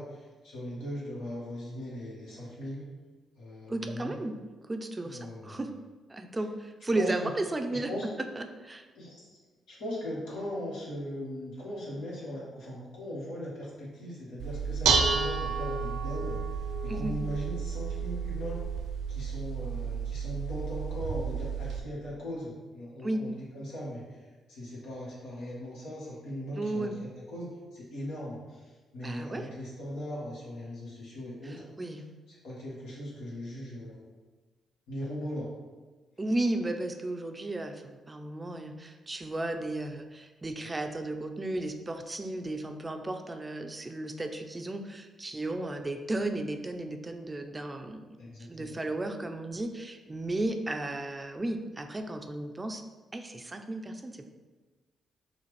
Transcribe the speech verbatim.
Sur les deux, je devrais avoisiner les les cinq mille, OK, quand hem, même! Écoute, c'est toujours ça. heu, Attends, je faut les pense avoir les cinq je mille. pense je pense que quand on se, mmh, quand on se met sur la enfin, quand on voit la perspective, c'est-à-dire ce que ça représente en termes de donne et Mmh qu'on mh. imagine cinq mille humains qui sont, heu, qui sont dans ton corps, on va dire: «Acquis à ta cause», on on on le Oui. dit comme ça, mais c'est c'est pas c'est pas réellement ça, cinq mille humains qui sont Ouais. acquis à ta cause, c'est énorme. Mais Bah, ouais. avec les standards, heu, sur les réseaux sociaux et autres, Oui. c'est pas quelque chose que je juge, heu, mirobolant. Oui, bah, parce qu'aujourd'hui, heu, enfin, par moment, heu, tu vois des, heu, des créateurs de contenu, des sportifs, des enfin, peu importe, hein, le c'est le statut qu'ils ont, qui ont, heu, des tonnes et des tonnes et des tonnes de d'un de Exactement. followers comme on dit. Mais heu, oui, après quand on y pense, hey, c'est cinq mille personnes, c'est